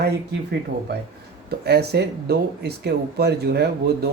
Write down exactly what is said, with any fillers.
एक ही फिट हो पाए। तो ऐसे दो इसके ऊपर जो है वो दो